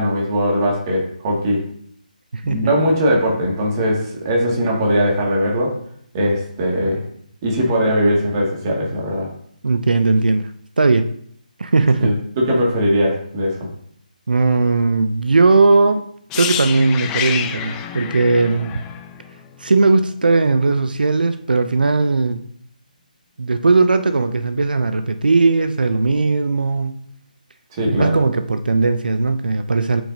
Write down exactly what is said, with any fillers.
béisbol, básquet, hockey. Veo mucho deporte, entonces eso sí no podría dejar de verlo. Este, y sí podría vivir sin redes sociales, la verdad. Entiendo, entiendo. Está bien. Sí. ¿Tú qué preferirías de eso? Mm, yo creo que también me quedaría en internet, porque sí me gusta estar en redes sociales, pero al final, después de un rato como que se empiezan a repetir, sale lo mismo, Sí, más como claro. que por tendencias, ¿no? Que aparece al-